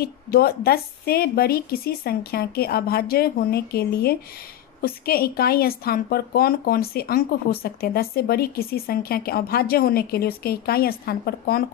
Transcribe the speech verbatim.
दो दस से बड़ी किसी संख्या के अभाज्य होने के लिए उसके इकाई स्थान पर कौन कौन से अंक हो सकते हैं। दस से बड़ी किसी संख्या के अभाज्य होने के लिए उसके इकाई स्थान पर कौन